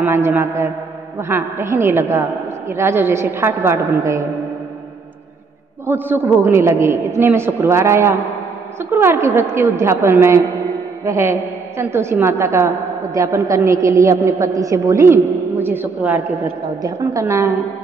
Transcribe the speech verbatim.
सामान जमा कर वहाँ रहने लगा। उसके राजा जैसे ठाट बाट बन गए, बहुत सुख भोगने लगे। इतने में शुक्रवार आया। शुक्रवार के व्रत के उद्यापन में वह संतोषी माता का उद्यापन करने के लिए अपने पति से बोली, मुझे शुक्रवार के व्रत का उद्यापन करना है।